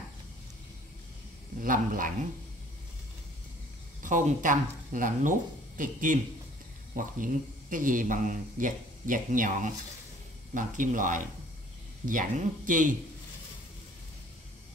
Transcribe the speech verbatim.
lầm lẫn không chăm là nuốt cái kim hoặc những cái gì bằng vật vật nhọn bằng kim loại, dẫn chi